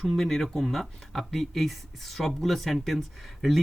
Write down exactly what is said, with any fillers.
শুনবেন এরকম না, আপনি এই সবগুলো সেন্টেন্স